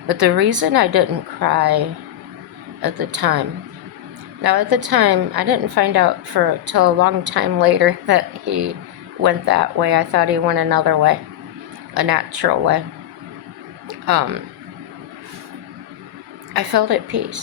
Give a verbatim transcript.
But the reason I didn't cry at the time, now at the time, I didn't find out for till a long time later that he went that way. I thought he went another way, a natural way. Um, I felt at peace.